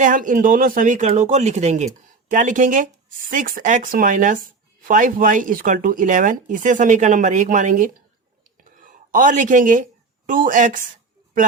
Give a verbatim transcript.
हम इन दोनों समीकरणों को लिख देंगे। क्या लिखेंगे? Six x minus five Y equal to eleven, इसे समीकरण नंबर एक मानेंगे। और लिखेंगे टू एक्स